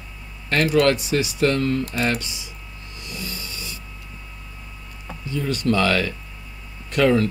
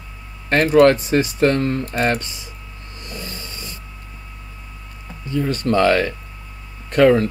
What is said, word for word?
Android system apps. Here's my current